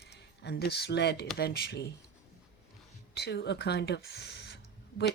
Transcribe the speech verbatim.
And this led eventually to a kind of